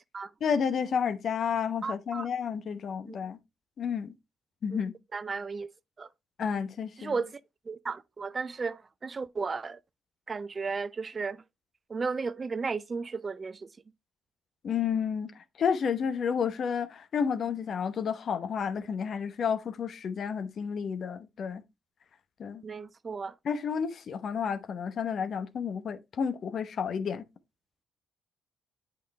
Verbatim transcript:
啊，对对对，小耳夹啊，然后小项链啊这种，对，嗯，嗯嗯，哼，还蛮有意思的。嗯，确实，其实我自己也想做，但是但是我感觉就是我没有那个那个耐心去做这件事情。嗯，确实确实，如果是任何东西想要做得好的话，那肯定还是需要付出时间和精力的，对对。没错，但是如果你喜欢的话，可能相对来讲痛苦会痛苦会少一点。